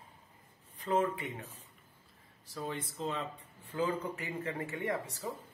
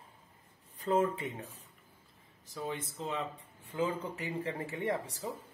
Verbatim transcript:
Floor cleaner. सो इसको आप floor को क्लीन करने के लिए आप इसको